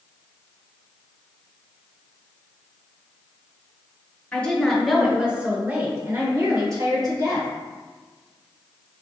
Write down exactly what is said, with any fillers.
I did not know it was so late, and I'm nearly tired to death.